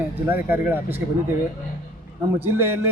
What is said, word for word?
ಜಿಲ್ಲಾಧಿಕಾರಿಗಳ ಆಫೀಸ್ಗೆ ಬಂದಿದ್ದೇವೆ. ನಮ್ಮ ಜಿಲ್ಲೆಯಲ್ಲಿ